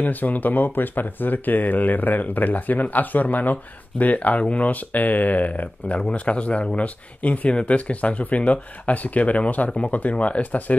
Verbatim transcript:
En el segundo tomo pues parece ser que le re relacionan a su hermano de algunos, eh, de algunos casos, de algunos incidentes que están sufriendo, así que veremos a ver cómo continúa esta serie.